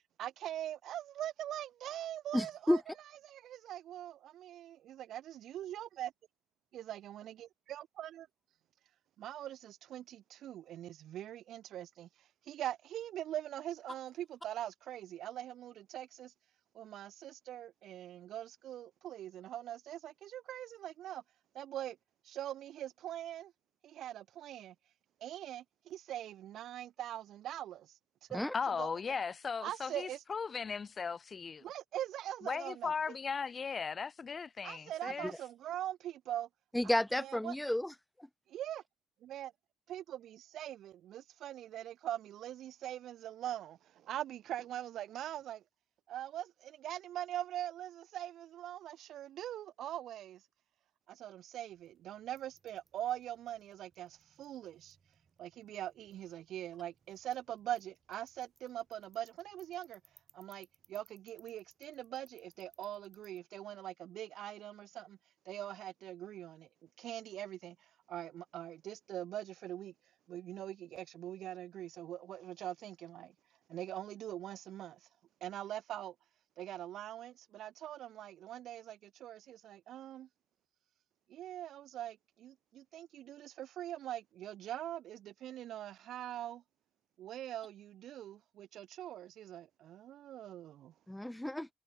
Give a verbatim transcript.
I came, I was looking like, dang, boy, it's organized here. He's like, well, I mean, he's like, I just use your method. He's like, and when it gets real fun, my oldest is twenty-two, and it's very interesting. He got he been living on his own. People thought I was crazy. I let him move to Texas with my sister and go to school, please. And the whole nother day, it's like, is you crazy? Like, no. That boy showed me his plan. He had a plan, and he saved nine thousand dollars. Oh yeah, so I so said, he's proven himself to you. Exactly. Way like, oh, far no. beyond. Yeah, that's a good thing. I said, sis. I know some grown people. He got that man, from what, you. Yeah, man. People be saving. It's funny that they call me Lizzie Savings and Loan. I'll be cracking. I was like, Mom was like, uh, what's any got any money over there, Lizzie Savings and Loan? I sure do, always. I told him, save it. Don't never spend all your money. It's like, that's foolish. Like, he be out eating. He's like, yeah, like, and set up a budget. I set them up on a budget when they was younger. I'm like, y'all could get, we extend the budget if they all agree. If they wanted like a big item or something, they all had to agree on it. Candy, everything. All right, all right, this the budget for the week. But you know, we get extra, but we got to agree. So what, what, what y'all thinking? Like, and they can only do it once a month. And I left out, they got allowance. But I told him, like, one day it's like your chores. He was like, um, yeah, I was like, you you think you do this for free? I'm like, your job is depending on how well you do with your chores. He's like, oh.